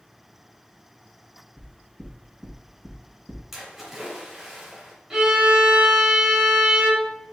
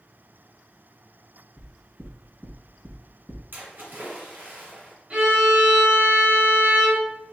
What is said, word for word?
(no speech)